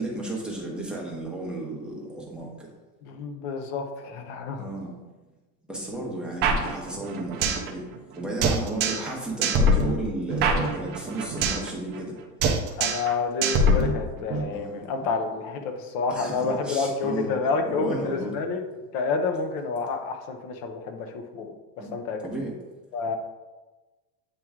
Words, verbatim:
انك ما شفتش غير دي فعلا اللي هو من العظماء كده. بالظبط كده. اه بس برضه يعني هتصور الموضوع وبعدين هو الحفل ده كانت في نص الماتش دي كده. انا ليا بالي كانت يعني من امتع الحتت الصراحه. انا بحب الارك كيو جدا. الارك كيو بالنسبه لي كادم ممكن هو احسن فينيشر بحب اشوفه بستمتع بيه. طبيعي.